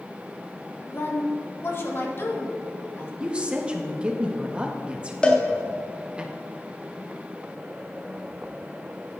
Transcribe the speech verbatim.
Then, what shall I do? You said you would give me your love answer.